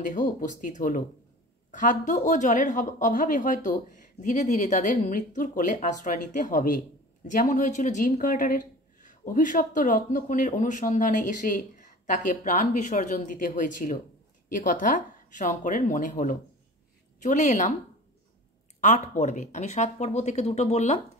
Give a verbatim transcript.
দেহ উপস্থিত হলো। খাদ্য ও জলের অভাবে হয়তো ধীরে ধীরে তাদের মৃত্যুর কোলে আশ্রয় নিতে হবে, যেমন হয়েছিল জিম কার্টারের। অভিশপ্ত রত্নখনির অনুসন্ধানে এসে তাকে প্রাণ বিসর্জন দিতে হয়েছিল, এ কথা শঙ্করের মনে হলো। চলে এলাম আট পর্বে। আমি সাত পর্ব থেকে দুটো বললাম,